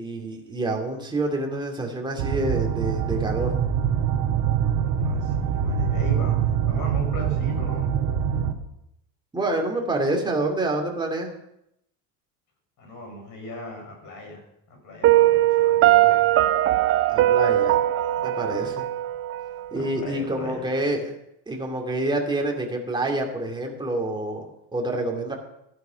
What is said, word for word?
y, y aún sigo teniendo sensación así de, de, de calor. Así, vale. Ey, va, vamos a armar un plancito, ¿no? Bueno, me parece. ¿A dónde? ¿A dónde planeas? Ah, no, vamos allá a playa, a playa para A playa, me parece. Y, y playa, como playa. que, y como qué idea tienes de qué playa, por ejemplo, o, o te recomiendas.